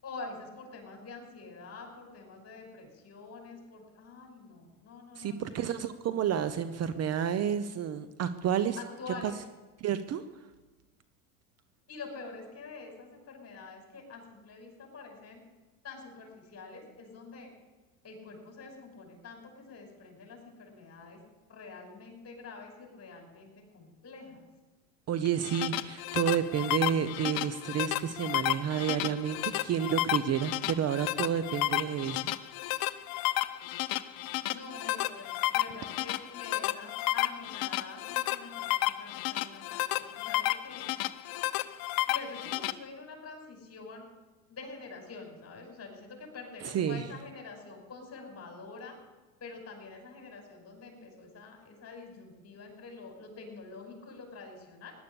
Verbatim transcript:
O a veces por temas de ansiedad, por temas de depresiones, por... Ay, no, no, no, Sí, no, porque esas son como las enfermedades eh, actuales, ya casi, actuales. ¿cierto? Y lo peor es que de esas enfermedades que a simple vista parecen tan superficiales, es donde el cuerpo se descompone tanto que se desprenden las enfermedades realmente graves y realmente complejas. Oye, sí, todo depende de- del estrés que se maneja diariamente, quién lo creyera, pero ahora todo depende de eso. No, pero de, de verdad que quedé a- anonadada con lo que me estás contando, Camila. Es, es algo que, mira, yo siento que estoy en una transición de generaciones, ¿sabes? O sea, yo siento que pertenezco a esa Sí, generación conservadora, pero también a esa generación donde empezó esa, esa disyuntiva entre lo, lo tecnológico y lo tradicional.